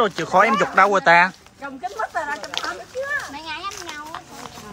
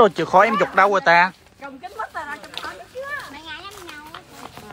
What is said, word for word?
Chịu khó em dục đâu rồi ta?